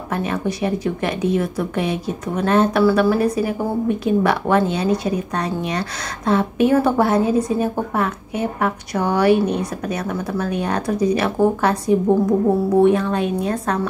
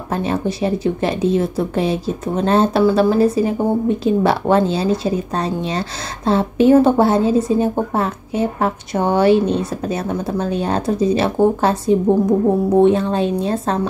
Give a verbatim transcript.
Apa nih aku share juga di YouTube kayak gitu. Nah teman-teman, di sini aku mau bikin bakwan ya, nih ceritanya. Tapi untuk bahannya di sini aku pakai pakcoy nih seperti yang teman-teman lihat. Terus di sini aku kasih bumbu-bumbu yang lainnya sama